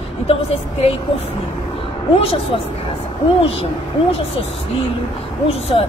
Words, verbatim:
Então vocês creem e confiem. Unja suas casas, unjam, unjam seus filhos, unjam sua,